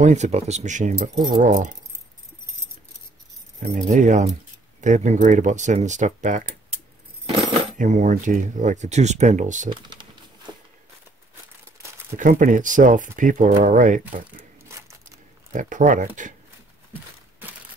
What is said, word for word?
complaints about this machine, but overall, I mean, they um they have been great about sending stuff back in warranty, like the two spindles. That the company itself, the people are all right, but that product